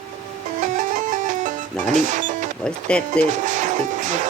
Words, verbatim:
何？What's that?